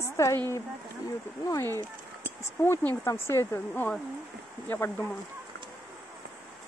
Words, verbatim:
И, и, ну и спутник, там все это, ну, я так думаю.